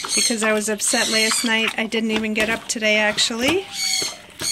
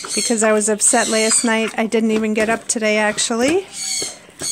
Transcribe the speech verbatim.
because I was upset last night. I didn't even get up today, actually.